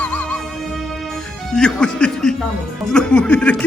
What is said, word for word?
이거 왜 이렇게